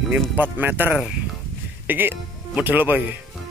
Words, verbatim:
Ini empat meter. Iki model apa iki?